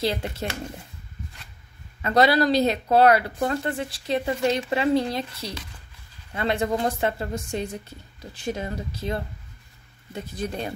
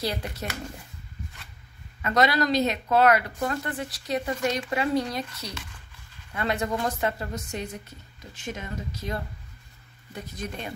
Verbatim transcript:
etiqueta aqui ainda. Agora eu não me recordo quantas etiquetas veio pra mim aqui, tá? Mas eu vou mostrar pra vocês aqui. Tô tirando aqui, ó, daqui de dentro.